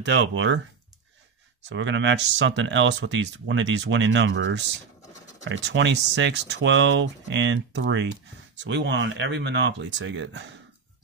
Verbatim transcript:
doubler. So we're going to match something else with these one of these winning numbers. All right, twenty-six, twelve, and three. So we want on every Monopoly ticket.